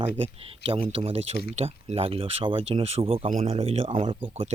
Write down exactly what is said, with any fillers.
আগে কেমন তোমাদের ছবিটা লাগলো। সবার জন্য শুভ কামনা রইল আমার পক্ষ থেকে।